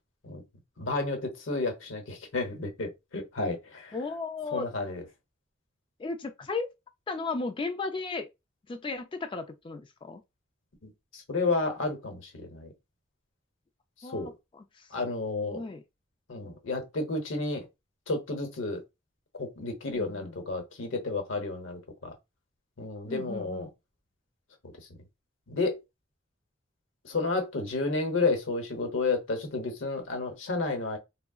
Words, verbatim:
場合によって通訳しなきゃいけないので、はい。そんなおー、感じです。え、じゃあ、会話だったのはもう現場でずっとやってたからってことなんですか？それはあるかもしれない。そう。ああの、はい。うん、やっていくうちに、ちょっとずつこできるようになるとか、聞いててわかるようになるとか。うん、でうんうんうん。も、そうですね。で、その後じゅうねんぐらいそういう仕事をやったら、ちょっと別の、あの、社内の